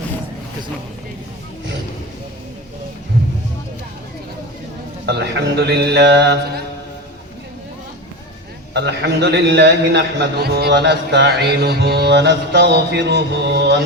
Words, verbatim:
الحمد لله الحمد لله نحمده ونستعينه ونستغفره